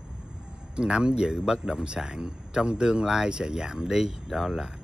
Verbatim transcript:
nắm giữ bất động sản trong tương lai sẽ giảm đi, đó là